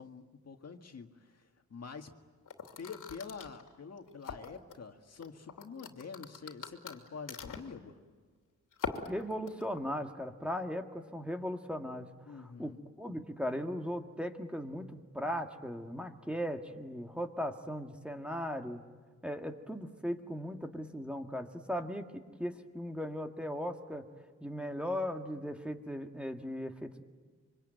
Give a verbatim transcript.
um pouco antigo, mas pela, pela, pela época são super modernos. Você, você concorda comigo? Revolucionários, cara. Para a época são revolucionários. Uhum. O Kubrick, cara, ele usou técnicas muito práticas, maquete, rotação de cenário, é, é tudo feito com muita precisão, cara. Você sabia que, que esse filme ganhou até Oscar de melhor de efeitos, de efeitos